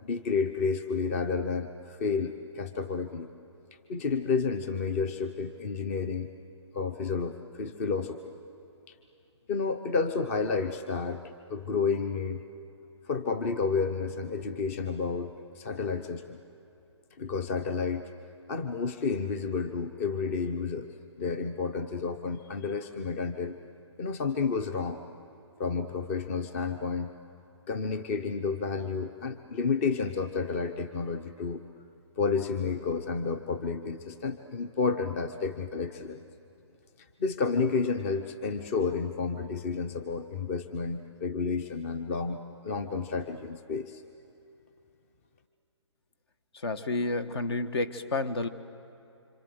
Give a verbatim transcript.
degrade gracefully rather than fail catastrophically, which represents a major shift in engineering or physio- phys- philosophy. You know, it also highlights that a growing need for public awareness and education about satellite system, because satellites are mostly invisible to everyday users. Their importance is often underestimated until you know something goes wrong. From a professional standpoint, communicating the value and limitations of satellite technology to policymakers and the public is just as important as technical excellence. This communication helps ensure informed decisions about investment, regulation, and long long term strategy in space. So as we uh, continue to expand the